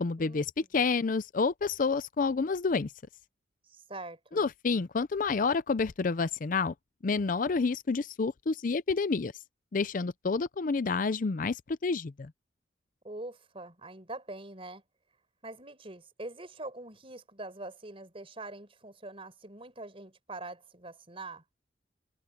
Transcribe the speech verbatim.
como bebês pequenos ou pessoas com algumas doenças. Certo. No fim, quanto maior a cobertura vacinal, menor o risco de surtos e epidemias, deixando toda a comunidade mais protegida. Ufa, ainda bem, né? Mas me diz, existe algum risco das vacinas deixarem de funcionar se muita gente parar de se vacinar?